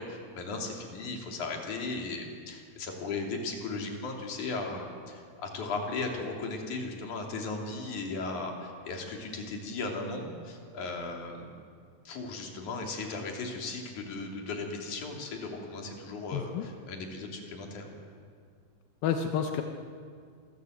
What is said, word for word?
Maintenant, c'est fini, il faut s'arrêter et et ça pourrait aider psychologiquement, tu sais, à à te rappeler, à te reconnecter justement à tes envies et à et à ce que tu t'étais dit en amont, hem, pour justement essayer d'arrêter ce cycle de de de répétition, tu sais, de recommencer toujours, heu, Mmh. un épisode supplémentaire. Ouais, tu penses que